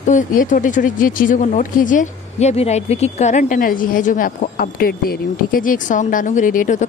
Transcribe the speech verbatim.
तो ये छोटी छोटी ये चीज़ों को नोट कीजिए। ये अभी राइट वे की करंट एनर्जी है जो मैं आपको अपडेट दे रही हूँ, ठीक है जी। एक सॉन्ग डालूंगी रिलेट हो तो